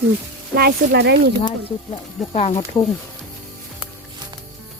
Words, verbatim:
ลายสุดละได้นี่ลายสุดละบกลางหัดทุ่ง